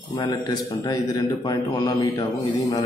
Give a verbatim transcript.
மேலே ட்ரேஸ் பண்ணுறேன். இது ரெண்டு பாயிண்ட்டும் ஒன்றா மீட் ஆகும். இதையும் மேலே